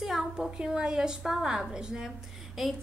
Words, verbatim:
um pouquinho aí as palavras, né?